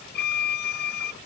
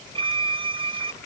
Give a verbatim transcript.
(no speech)